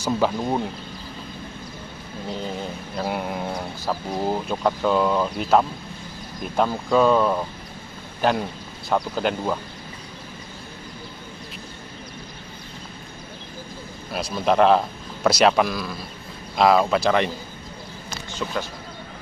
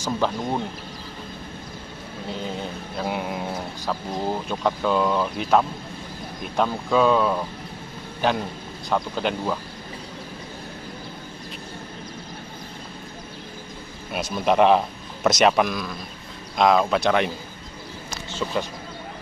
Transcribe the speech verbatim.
Sembah nuwun. Ini yang sabu coklat ke hitam, hitam ke dan satu ke dan dua. Nah, sementara persiapan uh, upacara ini sukses.